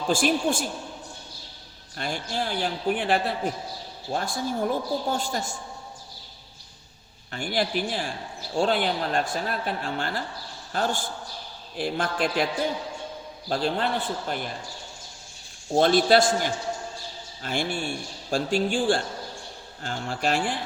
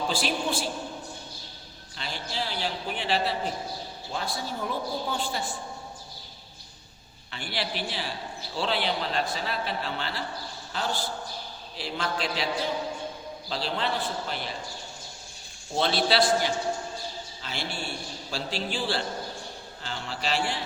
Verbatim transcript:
pusing-pusing. Akhirnya yang punya datang, eh puasa nih mau lupa Pak Ustaz. Nah, ini artinya orang yang melaksanakan amanah harus eh, maketnya itu bagaimana supaya kualitasnya. Nah, ini penting juga. Nah, makanya